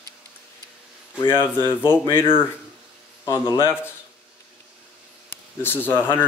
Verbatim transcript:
We have the voltmeter on the left. This is a one hundred